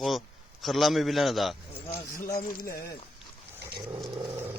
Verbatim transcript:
O kırılan bir bilene daha. Kırılan bir bile evet.